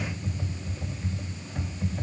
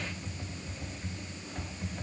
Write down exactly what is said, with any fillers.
(no speech)